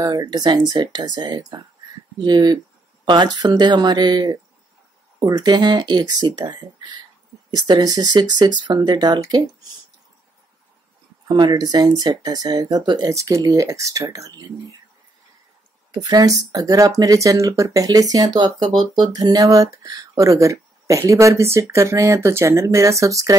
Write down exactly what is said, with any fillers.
Design set आ जाएगा। ये पांच फंदे हमारे उल्टे हैं, एक सीधा है। इस तरह से सिक्स सिक्स फंदे डाल के हमारा डिजाइन सेट आ जाएगा। तो एज के लिए एक्स्ट्रा डाल लेने हैं। तो फ्रेंड्स, अगर आप मेरे चैनल पर पहले से हैं तो आपका बहुत बहुत धन्यवाद, और अगर पहली बार विजिट कर रहे हैं तो चैनल मेरा सब्सक्राइब